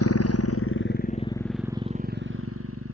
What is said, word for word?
(no speech)